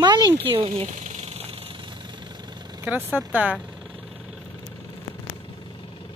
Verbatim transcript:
Маленькие у них. Красота.